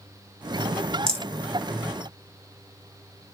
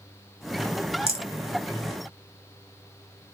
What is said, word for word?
(no speech)